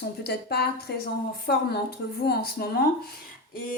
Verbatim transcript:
sont peut-être pas très en forme entre vous en ce moment. Et